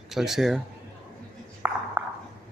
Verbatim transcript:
Click's here.